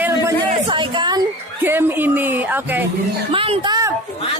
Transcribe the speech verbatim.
menyelesaikan game ini. Oke, okay. Mantap.